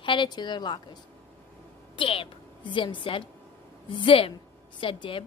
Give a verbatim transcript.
headed to their lockers. Dib, Zim said. Zim, said Dib.